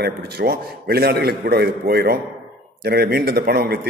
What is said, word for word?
பிடிச்சிருவோம். வெளிநாடுகளுக்கு கூட இது போயிடும். எனவே மீண்டும் இந்த பணம் உங்களுக்கு